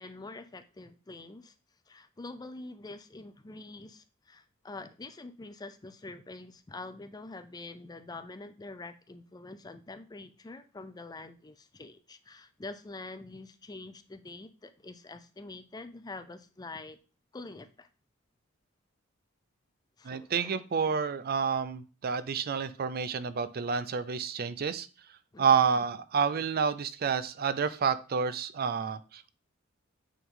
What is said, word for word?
and more effective planes. Globally, this increase uh, this increases the surface albedo have been the dominant direct influence on temperature from the land use change. This land use change to date is estimated to have a slight cooling effect. I thank you for um, the additional information about the land surface changes. Uh, I will now discuss other factors uh,